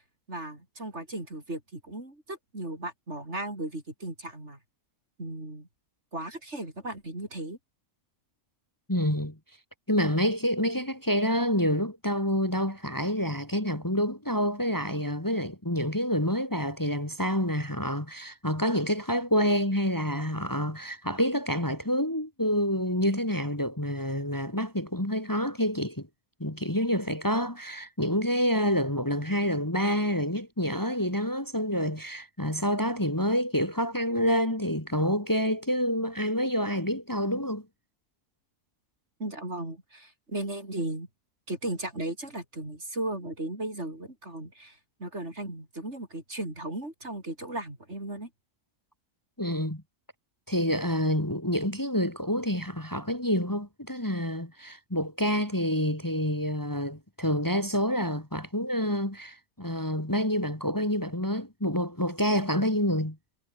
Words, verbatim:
Và trong quá trình thử việc thì cũng rất nhiều bạn bỏ ngang bởi vì cái tình trạng mà ừm, quá khắt khe với các bạn ấy như thế. Ừ. Nhưng mà mấy cái mấy cái khắt khe đó nhiều lúc đâu đâu phải là cái nào cũng đúng đâu, với lại ờ, với lại những cái người mới vào thì làm sao mà họ họ có những cái thói quen, hay là họ họ biết tất cả mọi thứ ừ, như thế nào được, mà mà bắt thì cũng hơi khó. Theo chị thì kiểu giống như phải có những cái ờ, lần một, lần hai, lần ba rồi nhắc nhở gì đó, xong rồi ờ, sau đó thì mới kiểu khó khăn lên thì còn ok, chứ ai mới vô ai biết đâu, đúng không? Dạ vâng, bên em thì cái tình trạng đấy chắc là từ ngày xưa và đến bây giờ vẫn còn, nó kiểu nó thành giống như một cái truyền thống trong cái chỗ làm của em luôn ấy. Ừ. Thì ờ, những cái người cũ thì họ họ có nhiều không? Tức là một ca thì thì ờ, thường đa số là khoảng ờ, ờ, bao nhiêu bạn cũ bao nhiêu bạn mới? Một một một ca là khoảng bao nhiêu người?